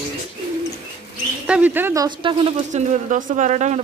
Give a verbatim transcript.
ता भितर दसटा खंड पशुंट दस बारटा खंड